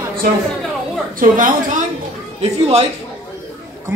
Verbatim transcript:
So, so Valentine, if you like,